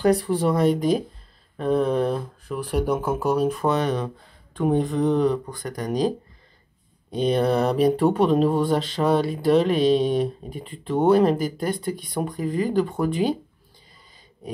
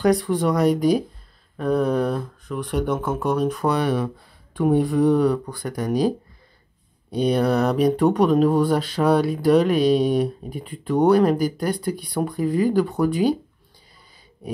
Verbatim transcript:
Presse vous aura aidé. Euh, je vous souhaite donc encore une fois euh, tous mes voeux pour cette année. Et euh, à bientôt pour de nouveaux achats Lidl et, et des tutos et même des tests qui sont prévus de produits.